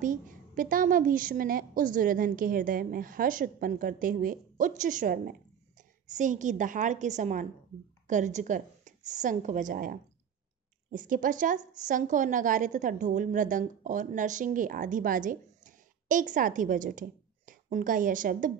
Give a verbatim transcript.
वापी पितामह भीष्म ने उस दुर्योधन के हृदय में हर्ष उत्पन्न करते हुए उच्च स्वर में सिंह की दहाड़ के समान गर्जकर शंख बजाया। इसके पश्चात शंख और नगारे तथा ढोल, मृदंग और नरसिंगे आदि बाजे एक साथ ही बज उठे। उनका यह शब्द